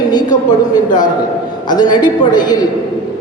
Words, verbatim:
நீக்கப்படும் என்றார்கள். அதன் அடிப்படையில்